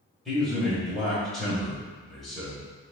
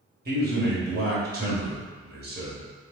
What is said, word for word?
He is in a black temper, they said.